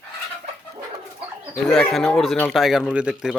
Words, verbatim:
এই যে এখানে অরিজিনাল টাইগার মুরগি দেখতে